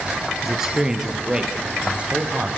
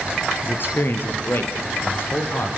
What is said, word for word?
The experience was great, so hard.